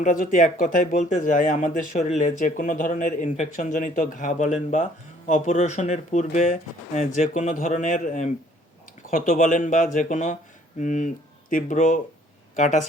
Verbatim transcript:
আমরা যদি এক কথায় বলতে যাই, আমাদের শরীরে যে কোনো ধরনের ইনফেকশনজনিত ঘা বলেন বা অপারেশনের পূর্বে যে কোনো ধরনের ক্ষত বলেন বা যে কোনো তীব্র কাটা